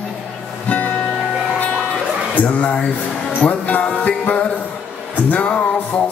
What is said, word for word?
Your life was nothing but a no for